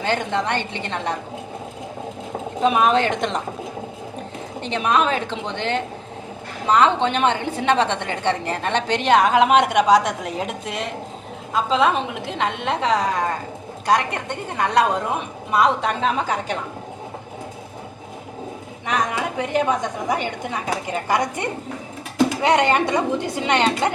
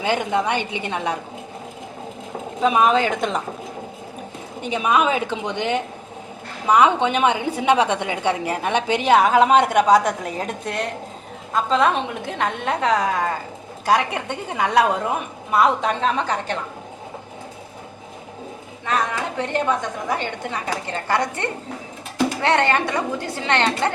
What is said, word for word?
மாரி இருந்தால் தான் இட்லிக்கு நல்லாயிருக்கும். இப்போ மாவை எடுத்துடலாம். நீங்கள் மாவை எடுக்கும்போது மாவு கொஞ்சமாக இருக்குன்னு சின்ன பாத்திரத்தில் எடுக்காதீங்க. நல்லா பெரிய அகலமாக இருக்கிற பாத்திரத்தில் எடுத்து அப்போ தான் உங்களுக்கு நல்லா க கரைக்கிறதுக்கு நல்லா வரும். மாவு தங்காமல் கரைக்கலாம். நான் அதனால் பெரிய பாத்திரத்தில் தான் எடுத்து நான் கரைக்கிறேன். கரைச்சி வேறு ஏன்ட்டில் ஊற்றி சின்ன ஏன்ட்டில்